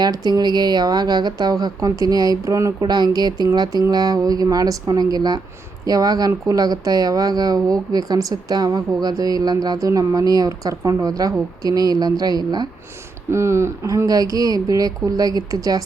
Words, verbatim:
ಎರಡು ತಿಂಗಳಿಗೆ ಯಾವಾಗ ಆಗುತ್ತೆ ಅವಾಗ ಹಾಕ್ಕೊತೀನಿ. ಐಬ್ರೋನು ಕೂಡ ಹಂಗೆ ತಿಂಗಳ ತಿಂಗಳ ಹೋಗಿ ಮಾಡಿಸ್ಕೊಳಂಗಿಲ್ಲ. ಯಾವಾಗ ಅನುಕೂಲ ಆಗುತ್ತೆ, ಯಾವಾಗ ಹೋಗ್ಬೇಕು ಅನಿಸುತ್ತೆ ಆವಾಗ ಹೋಗೋದು. ಇಲ್ಲಾಂದ್ರೆ ಅದು ನಮ್ಮ ಮನೆಯವ್ರು ಕರ್ಕೊಂಡು ಹೋದ್ರೆ ಹೋಗ್ತೀನಿ, ಇಲ್ಲಾಂದ್ರೆ ಇಲ್ಲ. ಹಾಗಾಗಿ ಬಿಳಿ ಕೂದಲಾಗಿತ್ತು ಜಾಸ್ತಿ